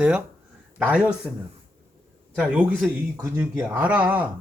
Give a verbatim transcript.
나였으면 자 여기서 이 근육이 알아